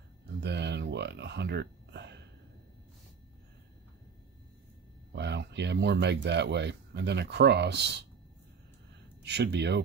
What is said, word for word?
And then what, a hundred? Wow, yeah, more meg that way. And then across should be open.